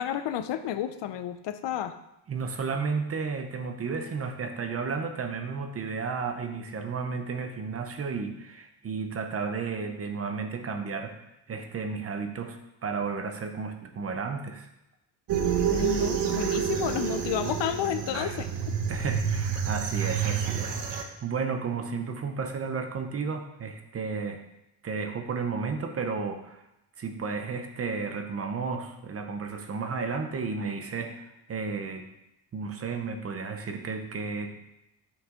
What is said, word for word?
a reconocer, me gusta, me gusta esa... Y no solamente te motivé, sino es que hasta yo hablando también me motivé a, a iniciar nuevamente en el gimnasio y, y tratar de, de nuevamente cambiar este, mis hábitos para volver a ser como, como era antes. Buenísimo, nos motivamos ambos entonces. Así es, así es. Bueno, como siempre fue un placer hablar contigo. Este, te dejo por el momento, pero si puedes, este, retomamos la conversación más adelante y me dices, eh, no sé, me podrías decir que, que